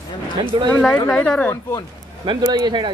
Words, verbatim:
Ma'am थोड़ा light light आ रहा है। मैम थोड़ा ये साइड